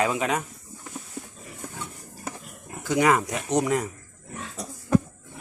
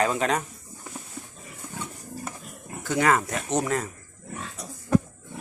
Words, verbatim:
ไอ้บังกันนะคืองามแท้อุ้มแน่